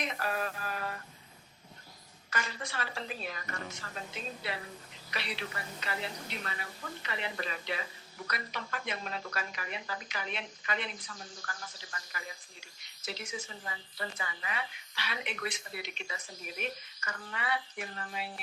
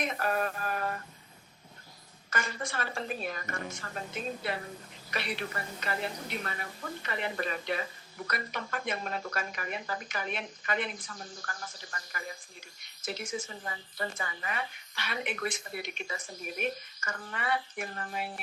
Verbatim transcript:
uh, karir itu sangat penting ya, karir itu sangat penting, dan kehidupan kalian tuh dimanapun kalian berada, bukan tempat yang menentukan kalian, tapi kalian kalian yang bisa menentukan masa depan kalian sendiri. Jadi susun rencana, tahan egois pada diri kita sendiri, karena yang namanya